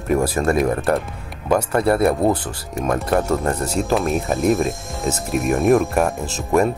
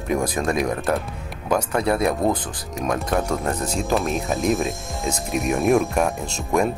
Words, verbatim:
privación de libertad. Basta ya de abusos y maltratos, necesito a mi hija libre, escribió Niurka en su cuenta